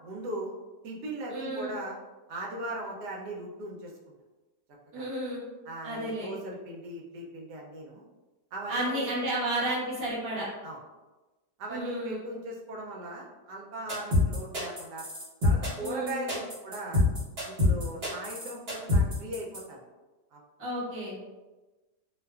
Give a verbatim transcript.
ముందు టిఫిన్లు అవి కూడా ఆదివారం అవుతే అన్ని రుబ్బి ఉంచేసుకుంటాం చక్కగా దోశల పిండి ఇడ్లీ పిండి అన్నీను అవన్నీ అంటే ఆ వారానికి సరిపడా అవన్నీ పెట్టి ఉంచేసుకోవడం వల్ల అల్పాహారం లోటు లేకుండా తర్వాత కూరగాయలు కూడా ఇప్పుడు సాయంత్రం కూడా నాకు ఫ్రీ అయిపోతాను. ఓకే.